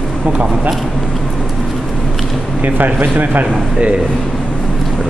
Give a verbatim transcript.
Com calma, tá? Quem faz bem também faz mal. É.